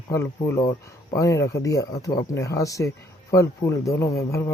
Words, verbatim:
फल फूल और पानी रख दिया, अथवा अपने हाथ से फल फूल दोनों में भर भर